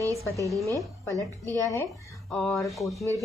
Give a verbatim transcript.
इस पतीली में पलट लिया है और कोथिमीर